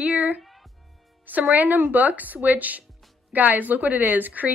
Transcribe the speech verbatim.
Here, some random books, which, guys, look what it is. Creepy.